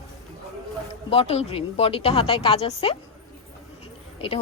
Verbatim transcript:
Bottle green, বডিটা হাতায় কাজ আছে। এটা